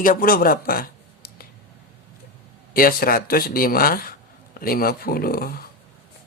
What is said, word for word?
tiga puluh berapa? Ya seratus lima puluh.